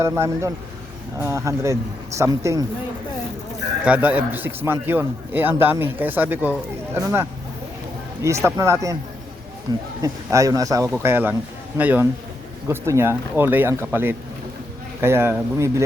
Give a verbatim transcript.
namin doon uh, one hundred something kada every six month yun. Eh ang dami, kaya sabi ko ano na, i-stop na natin. Ayaw ng asawa ko, kaya lang ngayon gusto niya olay ang kapalit, kaya bumibili